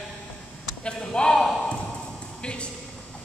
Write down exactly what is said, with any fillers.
if the ball hits